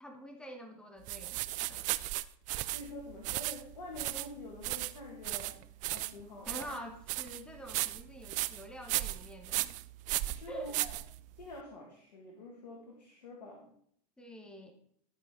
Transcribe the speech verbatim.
他不会在意那么多的，对。所以说怎么说，外面的东西有的时候看着还挺好。很好吃，这种肯定是有有料在里面的。就是尽量少吃，也不是说不吃吧。对。